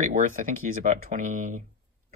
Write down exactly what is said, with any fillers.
Great worth. I think he's about twenty,